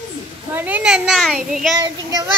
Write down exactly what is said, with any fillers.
Mari nana, tiga tiga